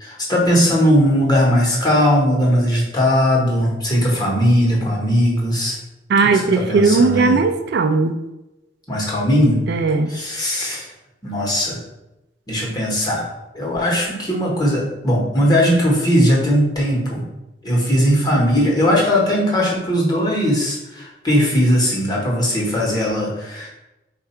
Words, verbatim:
Você tá pensando num lugar mais calmo, um lugar mais agitado? Você ir com a família, com amigos? O que Ah, que eu você tá prefiro um pensando lugar aí? mais calmo. Mais calminho? É. Nossa, deixa eu pensar. Eu acho que uma coisa. Bom, uma viagem que eu fiz já tem um tempo. Eu fiz em família. Eu acho que ela até encaixa para os dois perfis, assim. Dá para você fazer ela